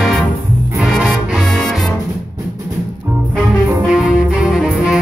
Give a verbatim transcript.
(no speech)